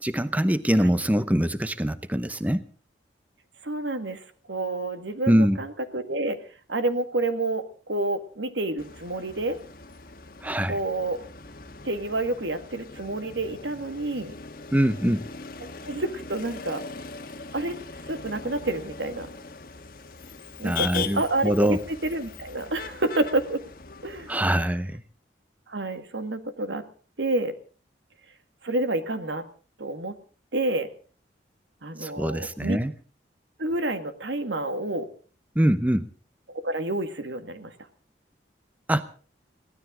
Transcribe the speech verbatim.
時間管理っていうのもすごく難しくなってくんですね。そうなんです。こう、自うん。分の感覚で、あれもこれも、こう、見ているつもりで、はい。こう、手際よくやってるつもりでいたのに、うんうん。気づくとなんか、あれ、スープなくなってるみたいな。なんかこう、なるあ、あれ焦げほど。ついてるみたいな。はい。はい、そんなことがあって、それではいかんなと思って、あそうでの、みっすね。つぐらいのタイマーをうんうん。ここから用意するようになりました。あ、